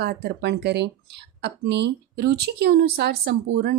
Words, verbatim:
का तर्पण करें। अपनी रुचि के अनुसार संपूर्ण